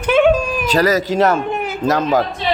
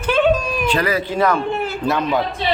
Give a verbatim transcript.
ছেলে কি নাম? নাম্বার